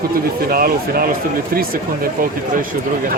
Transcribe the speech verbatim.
Tudi finalu, v finalu ste bili tri sekunde in pol hitrejši od druge.